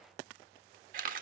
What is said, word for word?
(no speech)